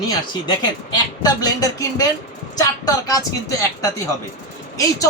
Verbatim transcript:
নিয়ে আসছি। দেখেন, একটা ব্লেন্ডার কিনবেন, চারটার কাজ কিন্তু একটাতেই হবে। এই